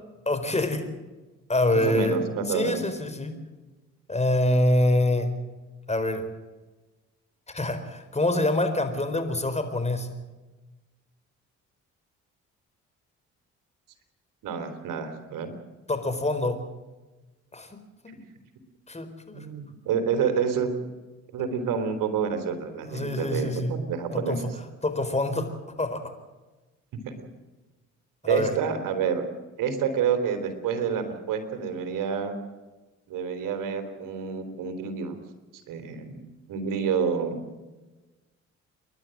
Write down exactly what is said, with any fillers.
Ok. A Más o menos, ver. más o Sí, sí, menos. sí, sí. Eh, a ver. ¿Cómo se llama el campeón de buceo japonés? Nada, nada. A ver. Tocó fondo. Eh, Eso, eso, eso sí son un poco graciosas las Sí, de, las sí, sí, de, de sí. Tocó, japoneses. fo- tocó fondo. A Esta, ver. a ver, esta creo que después de la respuesta debería, debería haber un, un grillo, eh, un grillo